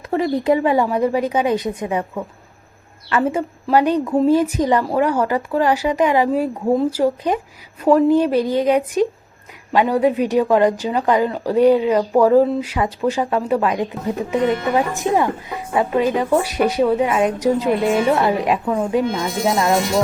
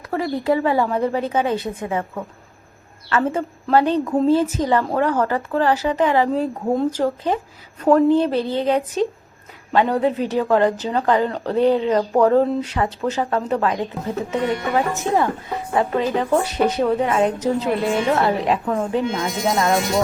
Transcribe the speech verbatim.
করে বিকেলবেলা আমাদের বাড়ি কারা এসেছে দেখো। আমি তো মানে ঘুমিয়েছিলাম, ওরা হঠাৎ করে আসাতে আর আমি ওই ঘুম চোখে ফোন নিয়ে বেরিয়ে গেছি মানে ওদের ভিডিও করার জন্য, কারণ ওদের পরন সাজ পোশাক আমি তো বাইরে ভেতর থেকে দেখতে পাচ্ছি না। তারপরে এই দেখো শেষে ওদের আরেকজন চলে এলো আর এখন ওদের নাচ গান আরম্ভ।